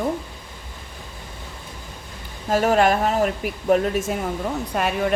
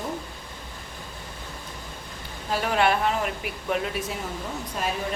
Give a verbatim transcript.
நல்ல ஒரு அழகான ஒரு பிக் பல்லு டிசைன் வந்துடும் சாரியோட